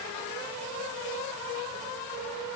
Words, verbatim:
(no speech)